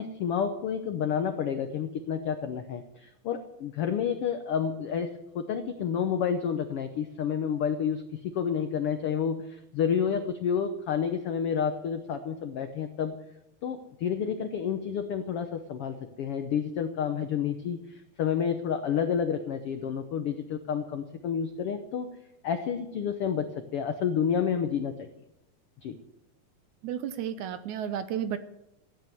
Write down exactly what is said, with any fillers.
सीमाओं को एक बनाना पड़ेगा कि हमें कितना क्या करना है। और घर में एक अम, ऐस होता है ना कि एक नो मोबाइल ज़ोन रखना है कि इस समय में मोबाइल का यूज़ किसी को भी नहीं करना है, चाहे वो ज़रूरी हो या कुछ भी हो। खाने के समय में रात को जब साथ में सब बैठे हैं तब, तो धीरे-धीरे करके इन चीज़ों पे हम थोड़ा-सा सँभाल सकते हैं। डिजिटल काम है जो निजी समय में थोड़ा अलग-अलग रखना चाहिए दोनों को, डिजिटल काम कम से कम यूज़ करें, तो ऐसी-ऐसी चीज़ों से हम बच सकते हैं। असल दुनिया में हमें जीना चाहिए। जी। बिल्कुल सही कहा आपने और वाक़ई में बट